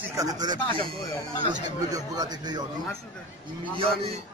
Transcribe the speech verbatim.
Cercate per le dați că blugă curate că eu, nu? In milioni